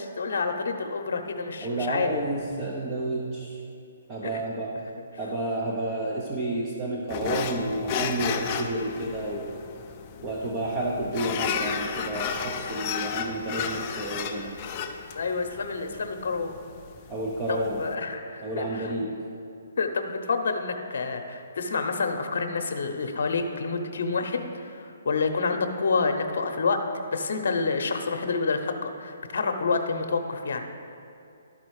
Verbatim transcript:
تقول لي على طريقة الأوبرا كده، مش اللي مش عارف. عايز ساندوتش، هبقى هبقى هبقى هبقى اسمي اسلام الكرواني، وعمي وأخويا وكده و... وهتبقى حالة طبية حتى، يعني تبقى الشخص اللي عنده إمكانية هنا. أيوة، إسلام الإسلام القارون. أو طب الكروان، أو العندليب. طب بتفضل إنك آه، تسمع مثلا أفكار الناس اللي حواليك لمدة يوم واحد، ولا يكون عندك قوة إنك توقف الوقت بس أنت الشخص الوحيد اللي بيقدر يتحرك بيتحرك والوقت متوقف يعني؟